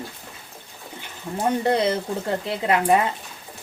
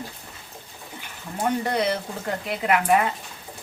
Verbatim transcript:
Amount கொடுக்க கேட்குறாங்க.